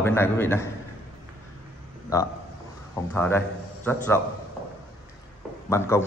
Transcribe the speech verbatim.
Bên này quý vị này, đó, phòng thờ đây rất rộng, ban công